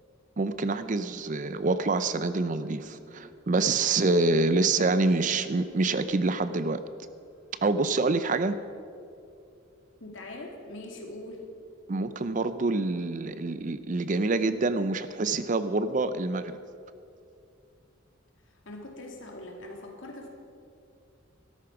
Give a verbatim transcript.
ممكن احجز آه، واطلع السنه دي المالديف. بس آه، لسه يعني مش مش اكيد لحد دلوقتي. او بصي اقول لك حاجه. انت عارف، ماشي قول. ممكن برضو ال- ال- اللي جميله جدا ومش هتحسي فيها بغربه، المغرب. انا كنت لسه هقول لك، انا فكرت في